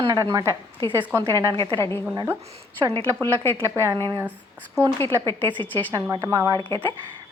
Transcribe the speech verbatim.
ఉన్నాడు అనమాట. తీసేసుకొని తినడానికి అయితే రెడీగా ఉన్నాడు. చూడండి ఇట్లా పుల్లకి ఇట్లా నేను స్పూన్కి ఇట్లా పెట్టేసి ఇచ్చేసిన అనమాట మా వాడికి అయితే.